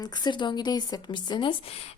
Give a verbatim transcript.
kısır döngüde hissetmişsiniz.